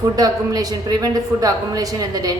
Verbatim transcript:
food accumulation, prevent the food accumulation in the dental